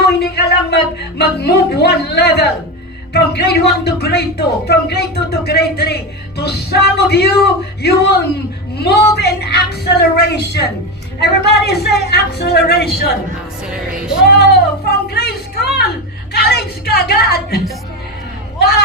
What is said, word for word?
Hindi ka lang mag, mag-move one level. From grade one to grade two, from grade two to grade three. To some of you, you will move in acceleration. Everybody say acceleration. Acceleration. Oh, from grade school, college ka agad.